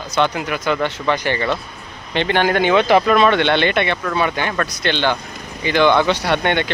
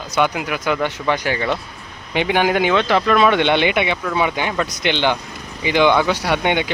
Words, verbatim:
ಸ್ವಾತಂತ್ರ್ಯೋತ್ಸವದ ಶುಭಾಶಯಗಳು. May be ನಾನು ಇದನ್ನು ಇವತ್ತು ಅಪ್ಲೋಡ್ ಮಾಡೋದಿಲ್ಲ, ಲೇಟಾಗಿ ಅಪ್ಲೋಡ್ ಮಾಡ್ತೇನೆ. ಬಟ್ ಸ್ಟಿಲ್ ಇದು ಆಗಸ್ಟ್ ಹದಿನೈದಕ್ಕೆ